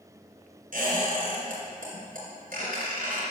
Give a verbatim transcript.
(no speech)